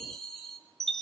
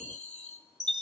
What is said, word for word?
(no speech)